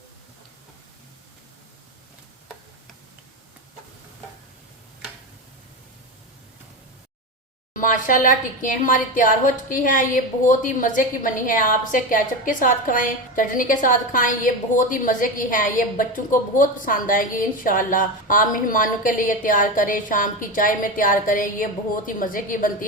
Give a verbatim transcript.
माशाल्लाह टिक्कियाँ हमारी तैयार हो चुकी हैं। ये बहुत ही मजे की बनी है। आप इसे केचप के साथ खाएं, चटनी के साथ खाएं, ये बहुत ही मजे की है। ये बच्चों को बहुत पसंद आएगी इंशाल्लाह। आप मेहमानों के लिए तैयार करें, शाम की चाय में तैयार करें, ये बहुत ही मजे की बनती है।